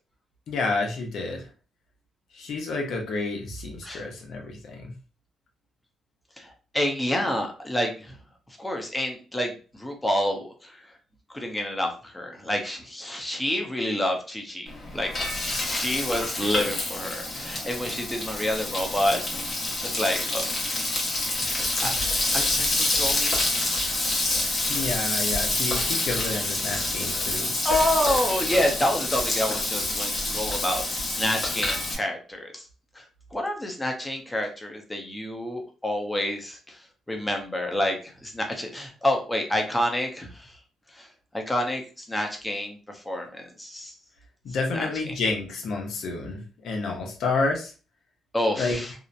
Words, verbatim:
Yeah, she did. She's like a great seamstress and everything. And yeah, like of course, and like RuPaul couldn't get enough of her. Like she, she really loved Chi Chi. Like she was living for her. And when she did Maria the robot, it's like, oh, I, I can't control me. Yeah, yeah, she she killed it in the Snatch Game too. Oh yeah, that was the topic I was just going to roll about. Snatch Game characters. What are the Snatch Game characters that you always remember? Like Snatch. Oh wait, iconic, iconic Snatch Game performance. Snatch Definitely Game. Jinx Monsoon in All Stars. Oh, Like